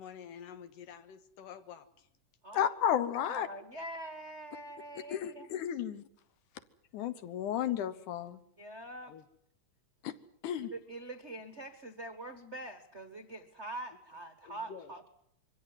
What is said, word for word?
morning and I'm gonna get out and start walking. All right. Yay! That's wonderful. Yeah. Look here in Texas, that works best because it gets hot, hot, hot, hot.